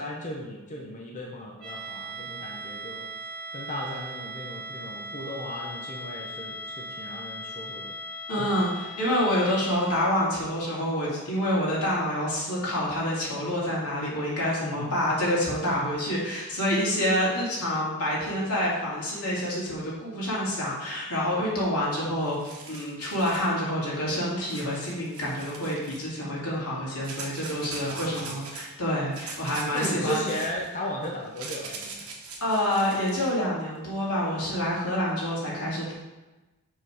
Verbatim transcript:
就你就你们一对朋友在滑，那种感觉就跟大自然那种那种那种互动啊，那种敬畏是是挺让人舒服的。嗯，因为我有的时候打网球的时候，我因为我的大脑要思考它的球落在哪里，我应该怎么把这个球打回去，所以一些日常白天在烦心的一些事情我就顾不上想，然后运动完之后，嗯，出了汗之后，整个身体和心理感觉会比之前会更好一些，所以这就是为什么，对我还蛮喜欢。之前打网球打多久了？呃，也就两年多吧，我是来荷兰之后才开始。